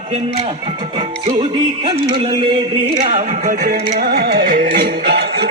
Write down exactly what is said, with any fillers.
సూది కన్నుల లేడి రామ భజన